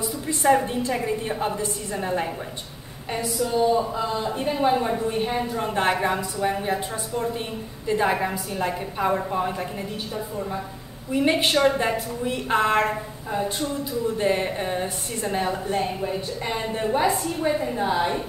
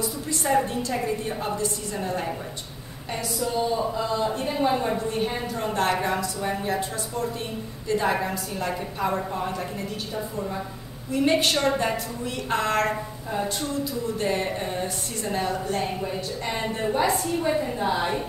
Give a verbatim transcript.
to preserve the integrity of the seasonal language. And so uh, even when we're doing hand-drawn diagrams, when we are transporting the diagrams in like a PowerPoint, like in a digital format, we make sure that we are uh, true to the uh, seasonal language. And uh, while Siwet and I